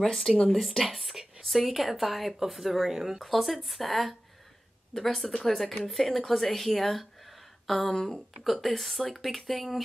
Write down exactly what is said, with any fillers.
resting on this desk. So you get a vibe of the room. Closet's there. The rest of the clothes I can fit in the closet are here. Um, got this like big thing